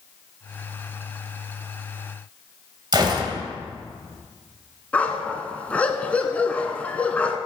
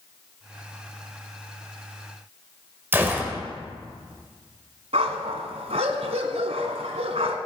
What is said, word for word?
(no speech)